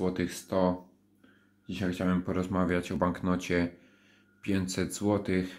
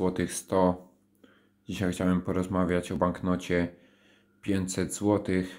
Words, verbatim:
złotych sto. Dzisiaj chciałem porozmawiać o banknocie pięćset złotych.